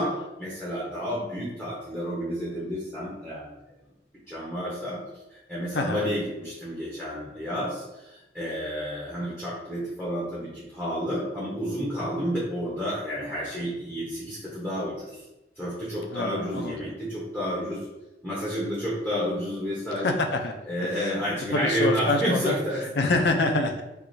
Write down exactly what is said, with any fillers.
Mesela daha büyük tatiller organize edebilirsem eğer, eee, bütçem varsa, eee, He mesela he. Bali'ye gitmiştim geçen yaz. Eee, hani, uçak bileti falan tabii ki pahalı ama uzun kaldım ve orada, yani, her şey yedi sekiz katı daha ucuz. Sörfte çok daha Ha, ucuz, anladım. yemekte çok daha ucuz, masajında çok daha ucuz vs. Eee, eee, ay, çünkü Tabii her yerini sörften sonra